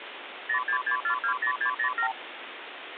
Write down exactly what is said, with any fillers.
(no speech)